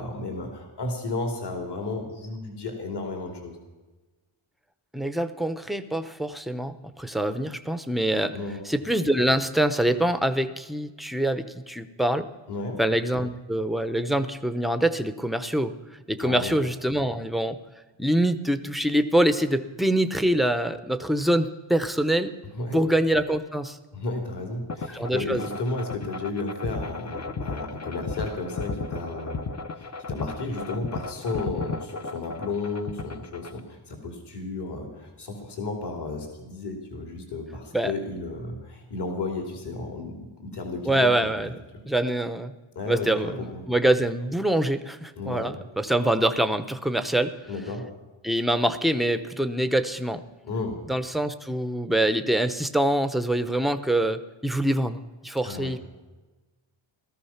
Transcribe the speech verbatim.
Alors même en silence, ça a vraiment voulu dire énormément de choses. Un exemple concret, pas forcément. Après ça va venir, je pense, mais heu, c'est Mmh. plus de l'instinct. Ça dépend avec qui tu es, avec qui tu parles. Ouais. Enfin l'exemple, heu, ouais, l'exemple qui peut venir en tête, c'est les commerciaux. Les commerciaux, Ouais. justement, ils vont limite te toucher l'épaule, essayer de pénétrer la notre zone personnelle pour Ouais. gagner la confiance. Ouais, tu as raison. Ce genre de Mais choses. justement, est-ce que tu as déjà eu affaire à à un commercial comme ça qui t'a qui t'a marqué justement par son son son aplomb, son tu vois, son sa posture, heu, sans forcément par, heu, ce qu'il disait, tu vois? Juste parce Bah qu'il, heu, il envoyait, tu sais, en en termes de ouais, ouais, qualité, ouais, tu vois? j'en ai un, Ouais, ouais, c'était un vas-y, raconte-moi. magasin boulanger, Ouais. voilà. Bah, c'est un vendeur clairement, un pur commercial D'accord. et il m'a marqué, mais plutôt négativement. Dans le Mmh. sens où, bah, il était insistant, ça se voyait vraiment qu'il voulait vendre. Il forçait, Ouais.